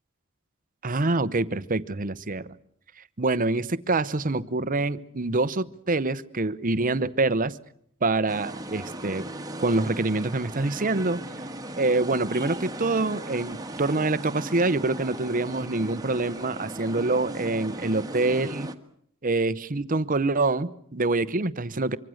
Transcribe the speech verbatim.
Ah, ok, perfecto, es de la sierra. Bueno, en este caso se me ocurren dos hoteles que irían de perlas para, este, con los requerimientos que me estás diciendo. Eh, bueno, primero que todo, en torno a la capacidad, yo creo que no tendríamos ningún problema haciéndolo en el hotel eh, Hilton Colón de Guayaquil. Me estás diciendo que